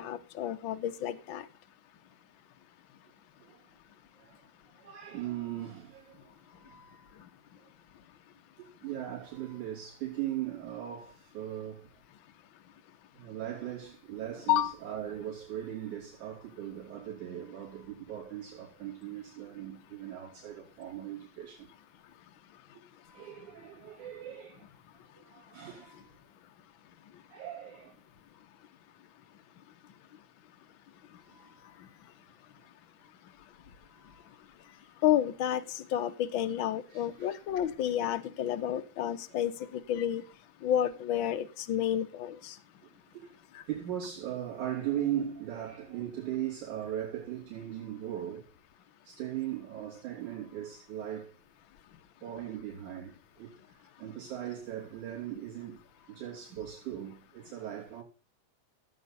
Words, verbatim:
apps or hobbies like that? Mm, yeah, absolutely. Speaking of uh, life les- lessons, I was reading this article the other day about the importance of continuous learning even outside of formal education. Oh, that's a topic I love. Uh, What was the article about uh, specifically? What were its main points? It was uh, arguing that in today's uh, rapidly changing world, staying uh, stagnant is like falling behind. It emphasized that learning isn't just for school, it's a lifelong